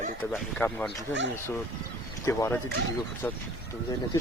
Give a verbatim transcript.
अहिले त हामी काम गर्नुहुन्छ नि, सो त्यो भएर चाहिँ दिदीको फुर्सद हुँदैन कि